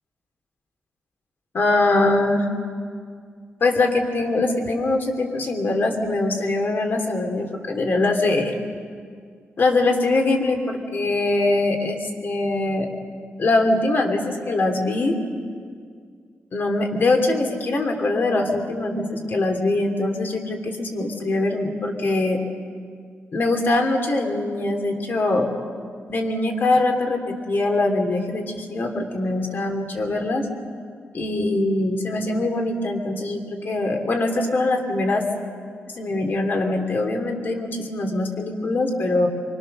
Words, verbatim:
Ah, pues la que tengo, las que tengo mucho tiempo sin verlas y me gustaría volverlas a ver, yo creo que serían las de las del estudio Ghibli, porque este las últimas veces que las vi, no me, de hecho ni siquiera me acuerdo de las últimas veces que las vi, entonces yo creo que esas me gustaría ver porque me gustaban mucho de niñas, de hecho, de niña cada rato repetía la del viaje de Chihiro porque me gustaba mucho verlas y se me hacía muy bonita, entonces yo creo que, bueno, estas fueron las primeras que se me vinieron a la mente. Obviamente hay muchísimas más películas, pero